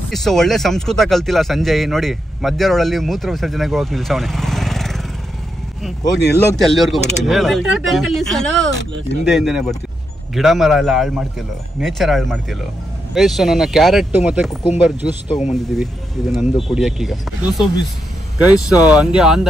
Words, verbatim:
ಇಷ್ಟು ಒಳ್ಳೆ ಸಂಸ್ಕೃತ ಕಲ್ತಿಲ್ಲ ಸಂಜಯ್. ನೋಡಿ ಮಧ್ಯ ರೋಡಲ್ಲಿ ಮೂತ್ರ ವಿಸರ್ಜನೆಗೆ ಹೋಗಿ ನಿಲ್ಸವನೆ. ಹೋಗಿ ಎಲ್ಲೋಗ್ತಿ ಅಲ್ಲಿವರೆಗೂ ಬರ್ತೀನಿ, ಹಿಂದೆ ಹಿಂದೆನೆ ಬರ್ತೀನಿ. ಗಿಡ ಮರ ಎಲ್ಲ ಹಾಳು ಮಾಡ್ತಿಲ್ಲೋ, ನೇಚರ್ ಹಾಳು ಮಾಡ್ತಿಲ್ಲೋ. ಸೊ ನನ್ನ ಕ್ಯಾರೆಟ್ ಮತ್ತೆ ಕುಕುಂಬರ್ ಜ್ಯೂಸ್ ತಗೊಂಡ್ಬಂದಿದ್ದೀವಿ, ಇದು ನಂದು ಕುಡಿಯಕ್ಕೀಗ ಗೈಸ್. ಹಂಗೆ ಆನ್